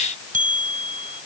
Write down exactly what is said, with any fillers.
(no speech)